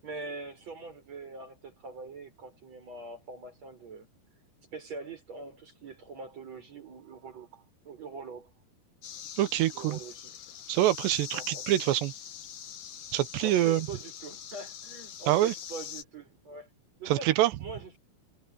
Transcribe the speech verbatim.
Mais sûrement, je vais arrêter de travailler et continuer ma formation de spécialiste en tout ce qui est traumatologie ou urologue. Ou urologue. Ok, cool. Urologie. Ça va, après, c'est des trucs qui te plaisent de toute façon. Ça te plaît euh... Pas du tout. Ah ouais? Pas du tout. Ouais. Ça te plaît pas? Moi, je...